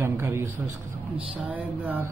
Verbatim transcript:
जानकारी है सर इसके? शायद आप